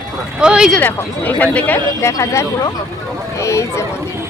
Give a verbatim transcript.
ওই যে দেখো এখান থেকে দেখা যায় পুরো এই যে মন্দির।